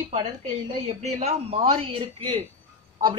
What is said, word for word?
படற்கையில எப்படி எல்லாம் மாறி இருக்கு